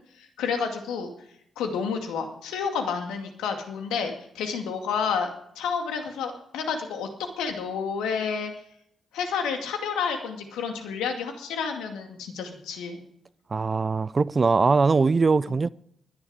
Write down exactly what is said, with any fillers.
그래 가지고 그거 너무 좋아. 수요가 많으니까 좋은데 대신 너가 창업을 해서 해 가지고 어떻게 너의 회사를 차별화할 건지 그런 전략이 확실하면은 진짜 좋지. 아, 그렇구나. 아, 나는 오히려 경쟁